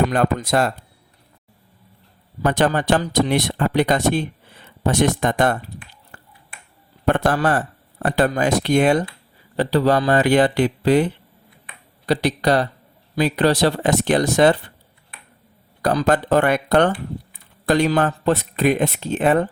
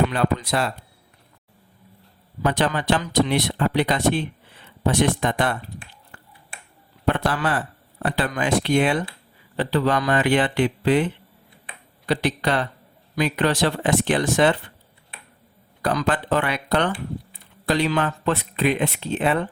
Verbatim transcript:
jumlah pulsa. Macam-macam jenis aplikasi basis data. Pertama, ada MySQL, kedua MariaDB, ketiga Microsoft S Q L Server, keempat Oracle, kelima PostgreSQL,